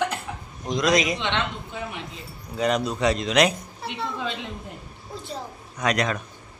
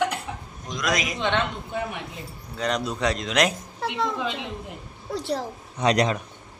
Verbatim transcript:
ઉધરો થઈ ગયો ગરમ દુખાય માટે ગરમ દુખાય જીતો નહીં તીખું ખાવ એટલે એમ થાય હા જા હાડો